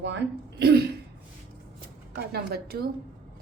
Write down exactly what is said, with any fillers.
one, card number two,